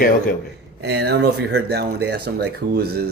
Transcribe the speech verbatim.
Okay, okay, okay. And I don't know if you heard that one. They asked him like, who was his